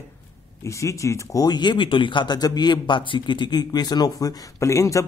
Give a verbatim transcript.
इसी चीज को ये भी तो लिखा था जब ये बात सीखी थी कि इक्वेशन ऑफ प्लेन जब